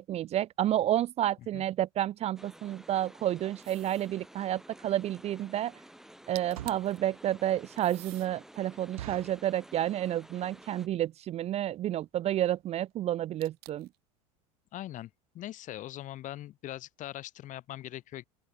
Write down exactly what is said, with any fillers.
etmeyecek. Ama on saatini deprem çantasında koyduğun şeylerle birlikte hayatta kalabildiğinde e, Powerbank'le de şarjını, telefonunu şarj ederek yani en azından kendi iletişimini bir noktada yaratmaya kullanabilirsin. Aynen. Neyse o zaman ben birazcık daha araştırma yapmam gerekiyor.